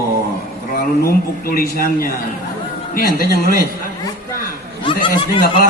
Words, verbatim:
Oh, terlalu numpuk tulisannya. Ini ente yang nulis? Ente S D nggak kelar.